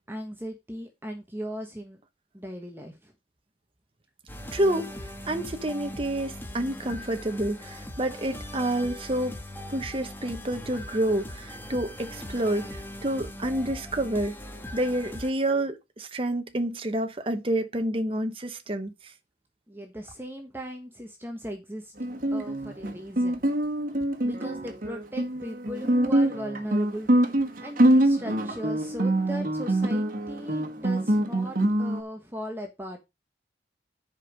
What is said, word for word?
anxiety, and chaos in daily life. True, uncertainty is uncomfortable, but it also pushes people to grow, to explore, to undiscover their real strength instead of uh, depending on systems. At the same time, systems exist uh, for a reason because they protect people who are vulnerable and build structures so that society does not uh, fall apart.